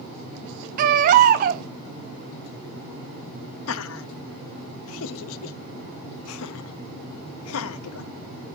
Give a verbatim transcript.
Good one.